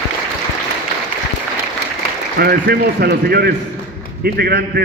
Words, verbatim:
Agradecemos a los señores integrantes